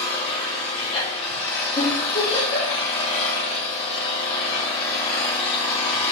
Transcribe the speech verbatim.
(no speech)